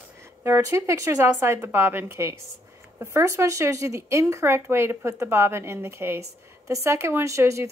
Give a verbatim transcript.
There are two pictures outside the bobbin case. The first one shows you the incorrect way to put the bobbin in the case. The second one shows you